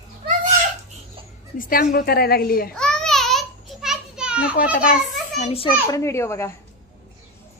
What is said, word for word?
नुसते आंघोळ करायला लागली. नको आता बस. आणि शेवटपर्यंत व्हिडिओ बघा.